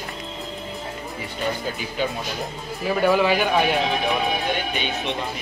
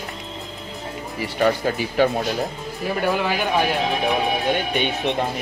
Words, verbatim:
ये स्टार्स का deep term model है, इसमें भी डबल वाइजर आ जाएगा। डबल वाइजर है, तेईस सौ दाम